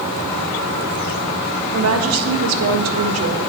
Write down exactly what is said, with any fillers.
Her Majesty has gone to enjoy.